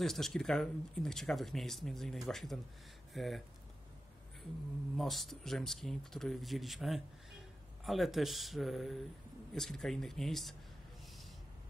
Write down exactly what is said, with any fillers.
Jest też kilka innych ciekawych miejsc, między innymi właśnie ten most rzymski, który widzieliśmy, ale też jest kilka innych miejsc.